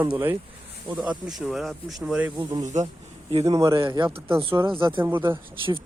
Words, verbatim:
dolayı. O da altmış numara. altmış numarayı bulduğumuzda yedi numaraya yaptıktan sonra zaten burada çift